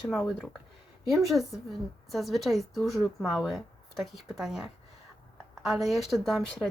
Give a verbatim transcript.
czy mały druk? Wiem, że zazwyczaj jest duży lub mały w takich pytaniach, ale ja jeszcze dodałam średni.